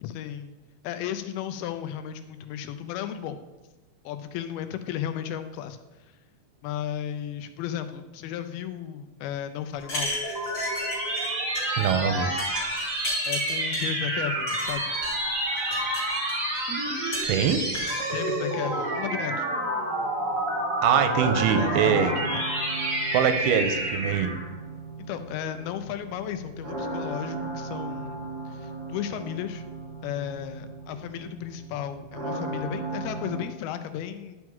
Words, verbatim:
Sim. É, esses não são realmente muito meu estilo. O Tubarão é muito bom. Óbvio que ele não entra porque ele realmente é um clássico. Mas, por exemplo, você já viu é, Não Fale Mal? Não, não vi. É com o James McAvoy, sabe? Quem? James McAvoy, o Magneto. Ah, entendi. É... Qual é que é esse filme aí? Então, é, Não Fale Mal é isso, é um terror psicológico que são duas famílias. É, a família do principal é uma família bem... É aquela coisa bem fraca, bem